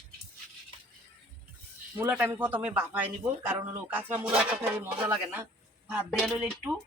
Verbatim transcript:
মূলাটা আমি প্রথমে ভাপায় নিব, কারণ হলো কাঁচা মূলা তরকারি মজা লাগে না, ভাত দিয়ে লইলে একটু